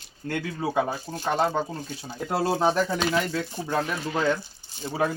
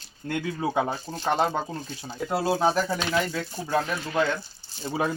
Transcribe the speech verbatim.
Navy blue colour, কোনো colour বা কোনো কিছু নাই। এটা হলো না দেখালেই নাই, ব্যাগ খুব ব্র্যান্ডের দুবাইয়ের, এগুলো